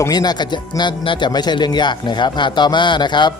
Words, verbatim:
ตรงนี้น่าจะน่าจะไม่ใช่เรื่องยากนะครับอ่าต่อมานะครับ